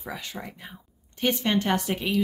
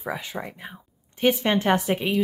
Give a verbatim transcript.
fresh right now. Tastes fantastic. It